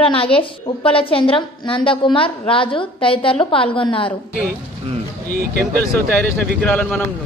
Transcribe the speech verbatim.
నాగేష్, ఉప్పల చంద్రం, నందకుమార్, రాజు తదితరులు పాల్గొన్నారు. ఈ కెమికల్స్ తయారు చేసిన విగ్రహాలను మనం